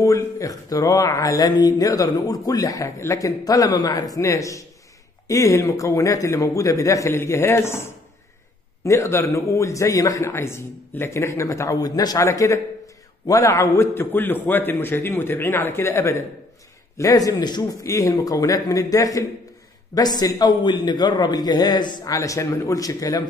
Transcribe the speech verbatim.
نقول اختراع عالمي، نقدر نقول كل حاجة، لكن طالما ما عرفناش ايه المكونات اللي موجودة بداخل الجهاز نقدر نقول زي ما احنا عايزين، لكن احنا ما تعودناش على كده ولا عودت كل اخواتي المشاهدين المتابعين على كده ابدا. لازم نشوف ايه المكونات من الداخل، بس الاول نجرب الجهاز علشان ما نقولش كلام